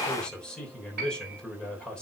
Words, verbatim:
case of seeking admission through that